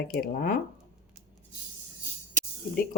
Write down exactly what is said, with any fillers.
வைக்கலாம். இப்படி